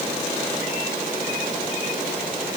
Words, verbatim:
(no speech)